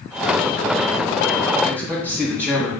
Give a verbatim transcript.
I expect to see the chairman